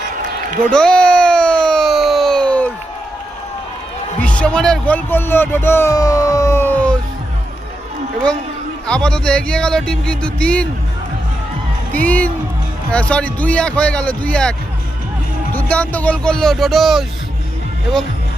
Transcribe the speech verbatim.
ডোডোস বিশ্বমানের গোল করলো ডোডোস এবং আপাতত এগিয়ে গেল টিম কিন্তু তিন তিন সরি দুই এক হয়ে গেল দুই এক দুর্দান্ত গোল করলো ডোডোস এবং